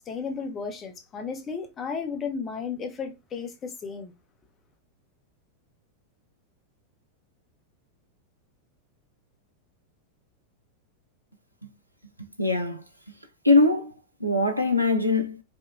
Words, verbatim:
sustainable versions. Honestly, I wouldn't mind if it tastes the same. Yeah. You know what I imagine?